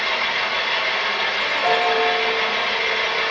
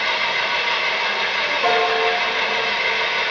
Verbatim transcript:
(no speech)